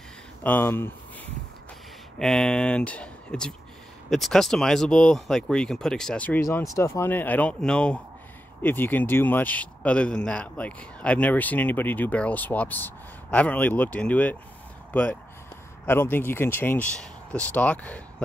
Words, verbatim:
Um, and it's it's customizable, like where you can put accessories on stuff on it. I don't know if you can do much other than that. Like, I've never seen anybody do barrel swaps. I haven't really looked into it, but I don't think you can change the stock.